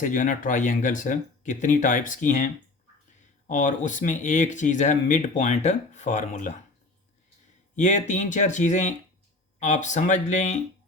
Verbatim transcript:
से जो है ना ट्राइंगल्स कितनी टाइप्स की हैं, और उसमें एक चीज़ है मिड पॉइंट फार्मूला। ये तीन चार चीज़ें आप समझ लें